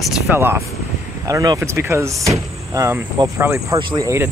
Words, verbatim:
fell off. I don't know if it's because, um, well, probably partially aided